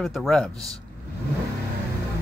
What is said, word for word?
at the revs.